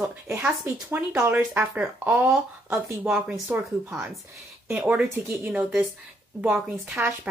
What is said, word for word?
It has to be twenty dollars after all of the Walgreens store coupons in order to get, you know, this Walgreens cashback.